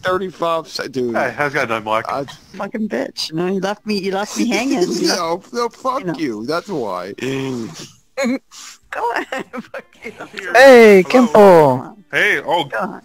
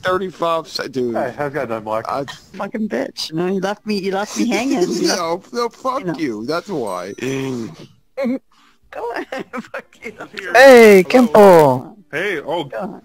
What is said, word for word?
thirty-five seconds, dude. Hey, how's that, no, Mike? I, fucking bitch. You know, you left me. You left me hanging. You no, no, fuck you, know. you. That's why. Go on, fuck you. Hey, Kempo. Hey, oh.